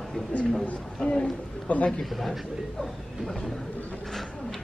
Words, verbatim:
Mm. Yeah. Well, thank you for that.